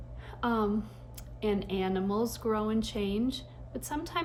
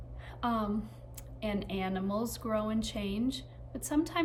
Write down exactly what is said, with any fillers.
Um, and animals grow and change, but sometimes